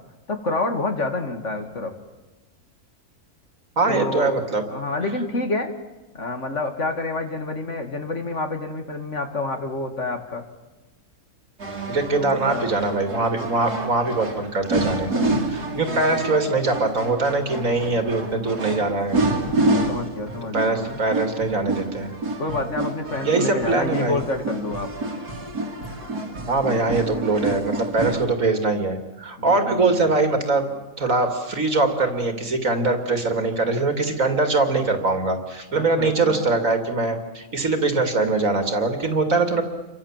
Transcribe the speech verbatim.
तब क्राउड बहुत ज्यादा मिलता है उस तरफ। हाँ ये तो है तो मतलब। हाँ लेकिन ठीक है। अ, मतलब अब क्या करें भाई, जनवरी में जनवरी में वहाँ पे, जनवरी फरवरी में आपका वहाँ पे वो होता है आपका। मुझे केदारनाथ भी जाना भाई, वहाँ भी वहाँ वहाँ भी बहुत मन करता है जाने का, क्योंकि पेरेंट्स की वजह से नहीं जा पाता हूँ। होता है ना कि नहीं अभी उतने दूर नहीं जाना है, समझ गया तो समझ गया। पेरेंट्स पेरेंट्स नहीं जाने देते हैं। कोई बात नहीं, आप अपने फ्रेंड्स यही को सब लेके जाना, प्लान है ये गोल भाई। सेट कर लो आप। हाँ भाई हाँ, ये तो गोल है, मतलब पेरेंट्स को तो भेजना ही है। और भी गोल्स है भाई, मतलब थोड़ा फ्री जॉब करनी है, किसी के अंडर प्रेशर में नहीं करना, जैसे मैं किसी के अंडर जॉब नहीं कर पाऊंगा, मतलब मेरा नेचर उस तरह का है कि मैं इसीलिए बिजनेस लाइन में जाना चाह रहा हूँ। लेकिन होता है ना थोड़ा